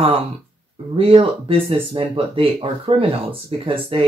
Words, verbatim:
um, real businessmen, but they are criminals because they